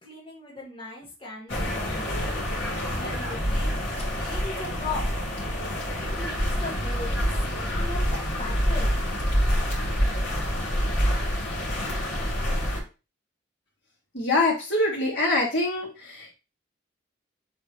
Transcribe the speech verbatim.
cleaning with a nice candle. It is a box. It's a box. Yeah, absolutely. And I think